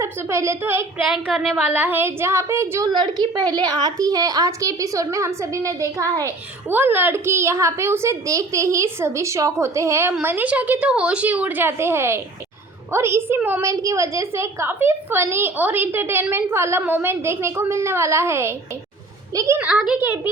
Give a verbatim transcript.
सबसे पहले तो एक प्रैंक करने वाला है, जहाँ पे जो लड़की पहले आती है आज के एपिसोड में हम सभी ने देखा है, वो लड़की यहाँ पे उसे देखते ही सभी शॉक होते हैं। मनीषा की तो होश ही उड़ जाते हैं और इसी मोमेंट की वजह से काफ़ी फनी और इंटरटेनमेंट वाला मोमेंट देखने को मिलने वाला है। लेकिन आगे के